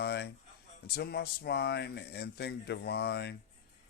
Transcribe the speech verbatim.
into my spine and think divine.